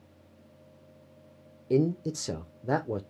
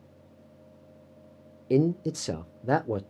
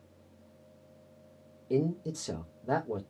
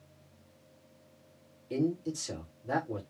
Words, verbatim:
in itself, that was